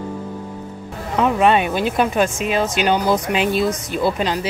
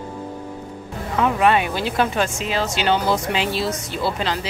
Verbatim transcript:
Alright, when you come to a Seals, you know, most menus you open on this